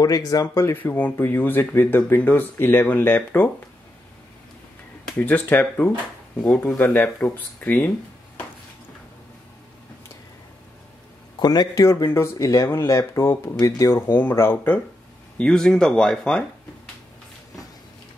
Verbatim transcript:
For example, if you want to use it with the Windows eleven laptop, you just have to go to the laptop screen, connect your Windows eleven laptop with your home router using the Wi-Fi.